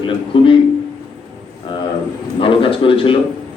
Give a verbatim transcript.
খুবই ভালো কাজ করেছিল।